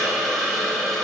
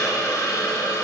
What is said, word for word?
(no speech)